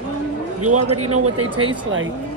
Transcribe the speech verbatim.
You already know what they taste like.